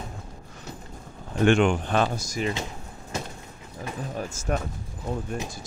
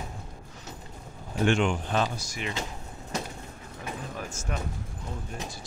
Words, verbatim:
a little house here. I don't know how it's stopped all of it.